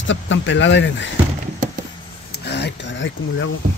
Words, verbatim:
Está tan pelada, miren. Ay, caray, ¿cómo le hago?